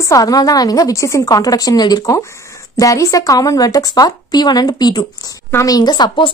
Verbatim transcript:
So அதனால தான் நாம இங்க which is in contradiction எழுதிருக்கோம். There is a common vertex for P one and P two. நாம இங்க suppose